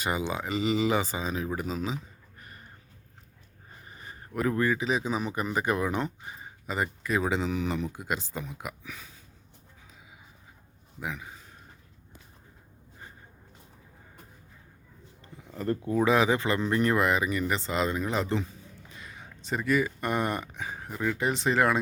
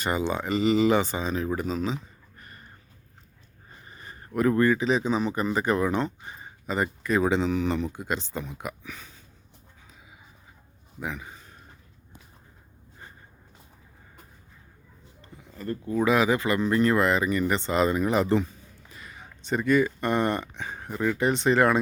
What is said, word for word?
മാഷാഅല്ലാ എല്ലാ സാധനവും ഇവിടെ നിന്ന്. ഒരു വീട്ടിലേക്ക് നമുക്ക് എന്തൊക്കെ വേണോ അതൊക്കെ ഇവിടെ നിന്ന് നമുക്ക് കരസ്ഥമാക്കാം. ഇതാണ്. അത് കൂടാതെ പ്ലംബിങ് വയറിങ്ങിൻ്റെ സാധനങ്ങൾ അതും ശരിക്ക് റീറ്റെയിൽ സെയിലാണെങ്കിൽ